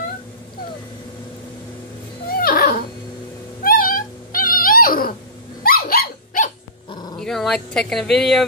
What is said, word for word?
You don't like taking a video?